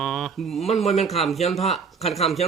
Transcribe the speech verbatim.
มันบ่แม่นคำเขียนพระคันคำเขียน